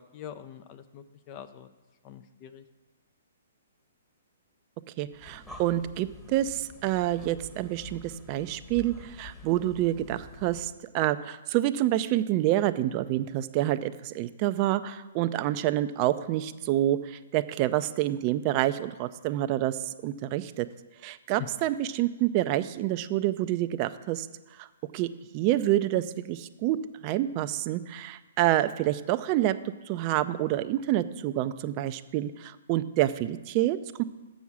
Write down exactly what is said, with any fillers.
Papier und alles Mögliche. Also, das ist schon schwierig. Okay. Und gibt es, äh, jetzt ein bestimmtes Beispiel, wo du dir gedacht hast, äh, so wie zum Beispiel den Lehrer, den du erwähnt hast, der halt etwas älter war und anscheinend auch nicht so der Cleverste in dem Bereich und trotzdem hat er das unterrichtet. Gab es da einen bestimmten Bereich in der Schule, wo du dir gedacht hast: „Okay, hier würde das wirklich gut reinpassen, äh, vielleicht doch ein Laptop zu haben oder Internetzugang zum Beispiel und der fehlt hier jetzt?“